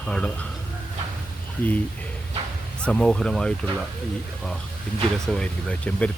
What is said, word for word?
ആണ് ഈ സമൂഹരമായിട്ടുള്ള ഈ എന്ത് രസമായിരിക്കുന്നത് ചെമ്പരത്തി